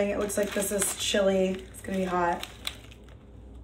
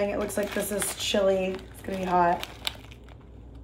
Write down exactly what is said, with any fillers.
It looks like this is chilly. It's gonna be hot.